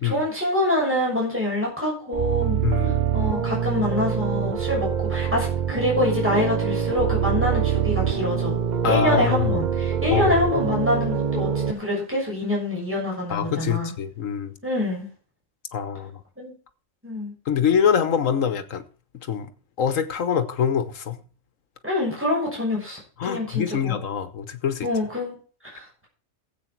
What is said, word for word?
음. 좋은 친구면은 먼저 연락하고 음. 어 가끔 만나서 술 먹고 아 스 그리고 이제 나이가 들수록 그 만나는 주기가 길어져. 일 년에 아. 한 번. 일 년에 한 번 만나는 것도 어쨌든 그래도 계속 인연을 이어나가는 아 그치, 거잖아. 그치. 음. 음. 아. 음. 음. 근데 그 일 년에 한 번 만나면 약간 좀 어색하거나 그런 건 없어? 응. 그런 거 전혀 없어. 그냥 되게 진짜 뭐 신기하다. 어떻게 그럴 수 있지? 어 그